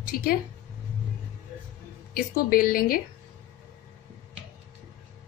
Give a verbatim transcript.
ठीक है, इसको बेल लेंगे।